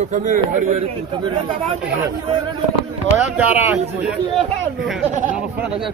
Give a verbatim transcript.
Kamera har yari ku kamera. Oh ya gara. Na mafaranga